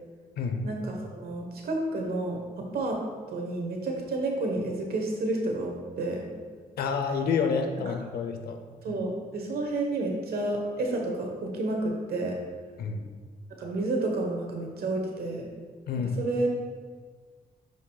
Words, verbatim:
うん。なんかその近くのアパートにめちゃくちゃ猫に餌付けする人がおって、ああ、いるよね。たまにそういう人。そう。で、その辺にめっちゃ餌とか置きまくって、うん。なんか水とかもなんかめっちゃ置いてて、なんかそうん。れ